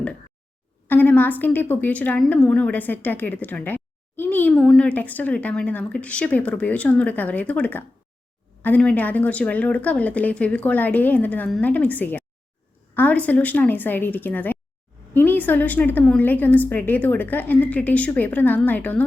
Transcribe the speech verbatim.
അങ്ങനെ masking tape ഉപയോഗിച്ച് രണ്ട് മൂന്നും ഇവിടെ സെറ്റാക്കി എടുത്തിട്ടുണ്ട്. ഇനി ഈ മൂന്നിനൊരു ടെക്സ്ചർ കിട്ടാൻ വേണ്ടി നമുക്ക് ടിഷ്യൂ പേപ്പർ ഉപയോഗിച്ച് ഒന്നുകൂടെ കവർ ചെയ്ത് കൊടുക്കാം. അതിനുവേണ്ടി ആദ്യം കുറച്ച് വെള്ളം കൊടുക്കുക, വെള്ളത്തിലേക്ക് ഫെവിക്കോൾ ആഡ് ചെയ്യുക, എന്നിട്ട് നന്നായിട്ട് മിക്സ് ചെയ്യുക. ആ ഒരു സൊല്യൂഷനാണ് ഈ സൈഡിൽ ഇരിക്കുന്നത്. ഇനി ഈ സൊല്യൂഷൻ എടുത്ത് മൂന്നിലേക്ക് ഒന്ന് സ്പ്രെഡ് ചെയ്ത് കൊടുക്കുക, എന്നിട്ട് ടിഷ്യൂ പേപ്പർ നന്നായിട്ടൊന്ന്